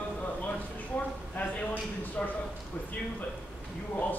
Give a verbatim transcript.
Uh, Lawrence Fishburne, has anyone even starstruck with you, but you were also